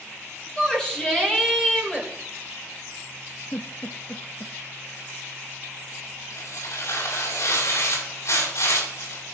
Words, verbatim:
For shame!